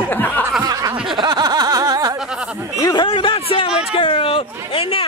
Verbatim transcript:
You've heard about Sandwich Girl, and now